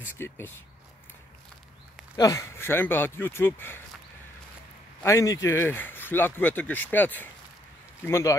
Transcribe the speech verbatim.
Das geht nicht. Ja, scheinbar hat YouTube einige Schlagwörter gesperrt, die man da